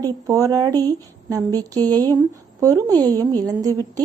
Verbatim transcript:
போராடி நம்பிக்கையையும் பொறுமையையும் இழந்துவிட்டேன்.